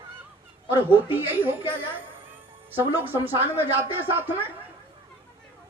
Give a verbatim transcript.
और होती यही हो क्या जाए, सब लोग शमशान में जाते हैं साथ में,